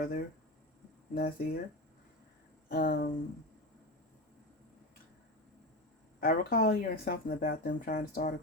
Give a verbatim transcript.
brother Nasir. Um, I recall hearing something about them trying to start a